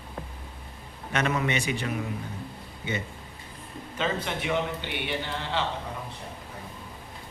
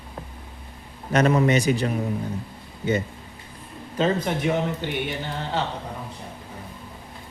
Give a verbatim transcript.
Na namang message ang okay. Terms sa geometry, yan na, ah, patarong siya.